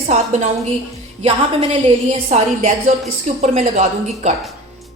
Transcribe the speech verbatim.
साथ बनाऊंगी। यहाँ पे मैंने ले लिए सारी लेग्स और इसके ऊपर मैं लगा दूंगी कट।